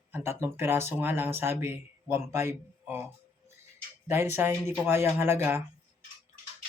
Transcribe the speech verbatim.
Ang tatlong piraso nga lang sabi one five. Oh. Dahil sa hindi ko kayang halaga,